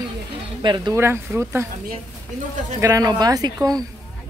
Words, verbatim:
verdura, fruta, granos básicos.